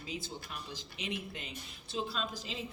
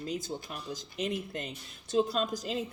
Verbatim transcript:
me to accomplish anything, to accomplish anything.